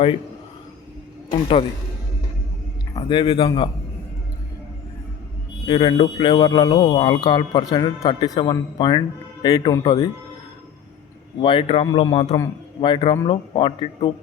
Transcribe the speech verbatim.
ఉంటుంది. అదేవిధంగా ఈ రెండు ఫ్లేవర్లలో alcohol percentage thirty seven point eight ఉంటుంది. వైట్ రమ్లో మాత్రం వైట్ రమ్లో ఫార్టీ టూ